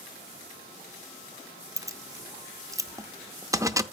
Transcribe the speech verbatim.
(no speech)